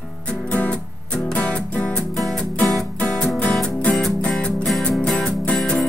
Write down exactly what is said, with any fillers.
(no speech)